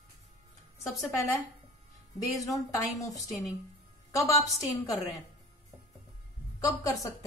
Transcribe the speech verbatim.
सबसे पहला है based on time of staining, कब आप स्टेन कर रहे हैं, कब कर सकते हैं।